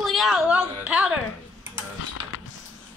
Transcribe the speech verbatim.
pulling out a lot of powder.